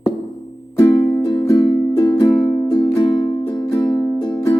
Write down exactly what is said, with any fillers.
(no speech)